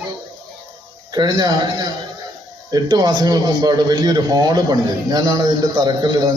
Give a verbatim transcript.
കഴിഞ്ഞ എട്ട് മാസങ്ങൾക്ക് മുമ്പ് അവിടെ വലിയൊരു ഹാള് പണിത് ഞാനാണ് ഇതിൻ്റെ തറക്കല്ലിടാൻ